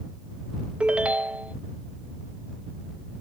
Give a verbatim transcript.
(no speech)